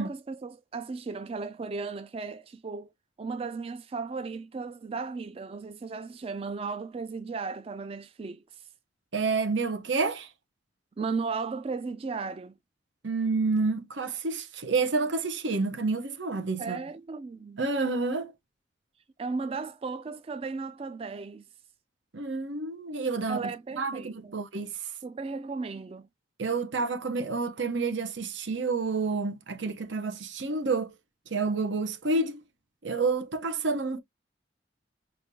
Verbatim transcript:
poucas pessoas assistiram, que ela é coreana, que é, tipo, uma das minhas favoritas da vida. Não sei se você já assistiu, é Manual do Presidiário, tá na Netflix. É meu o quê? Manual do Presidiário. Hum, nunca assisti. Esse eu nunca assisti, nunca nem ouvi falar desse, ó. Sério? Aham. É uma das poucas que eu dei nota dez. Hum, e eu vou dar uma Ela é pesquisada aqui perfeita. depois. Super recomendo. Eu tava come... eu terminei de assistir o... aquele que eu tava assistindo, que é o Gogo Squid. Eu tô caçando um.